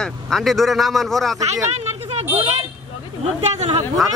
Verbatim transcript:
aunty ধরে নামান পরে হাতে দিয়ে